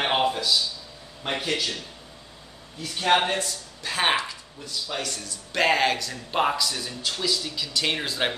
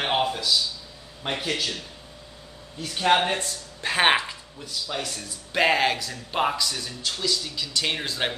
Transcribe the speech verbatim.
My office, my kitchen. These cabinets packed with spices, bags and boxes and twisted containers that I brought.